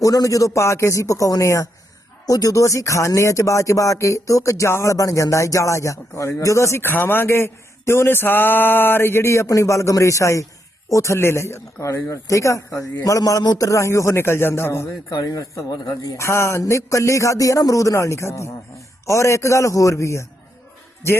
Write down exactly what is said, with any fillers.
ਉਹਨਾਂ ਨੂੰ ਜਦੋਂ ਪਾ ਕੇ ਅਸੀਂ ਪਕਾਉਂਦੇ ਆ, ਉਹ ਜਦੋਂ ਅਸੀਂ ਖਾਂਦੇ ਆ ਚਬਾ ਚਬਾ ਕੇ ਤੇ ਉਹ ਇੱਕ ਜਾਲ ਬਣ ਜਾਂਦਾ ਹੈ, ਜਾਲਾ ਜਾ। ਜਦੋਂ ਅਸੀਂ ਖਾਵਾਂਗੇ ਤੇ ਉਹਨੇ ਸਾਰੇ ਜਿਹੜੀ ਆਪਣੀ ਬਲਗਮ ਰੇਸ਼ਾ ਏ ਉਹ ਥੱਲੇ ਲੈ ਜਾਂਦਾ, ਠੀਕ ਆ, ਮਲ ਮਲ ਮੂਤਰ ਰਾਹੀਂ ਉਹ ਨਿਕਲ ਜਾਂਦਾ। ਕਾਲੀ ਮਿਰਚ ਤਾਂ ਬਹੁਤ ਖਾਧੀ ਹੈ। ਹਾਂ, ਨਹੀਂ ਕੱਲੀ ਖਾਧੀ ਹੈ ਨਾ, ਅਮਰੂਦ ਨਾਲ ਨਹੀਂ ਖਾਧੀ। ਔਰ ਇੱਕ ਗੱਲ ਹੋਰ ਵੀ ਆ, ਜੇ